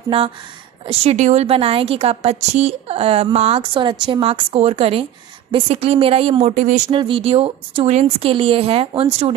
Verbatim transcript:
अपना शेड्यूल बनाएं कि आप अच्छी मार्क्स और अच्छे मार्क्स स्कोर करें। बेसिकली मेरा ये मोटिवेशनल वीडियो स्टूडेंट्स के लिए है, उन स्टूडेंट्स